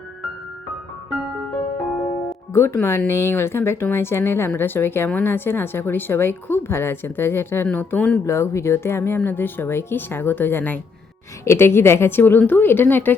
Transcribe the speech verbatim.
Good morning, welcome back to my channel. আপনারা সবাই কেমন আছেন? আশা করি সবাই খুব ভালো আছেন। তো আজ একটা নতুন ব্লগ ভিডিওতে আমি আপনাদের সবাইকে স্বাগত জানাই। এটা কি দেখাচ্ছি বলুন তো? এটা না একটা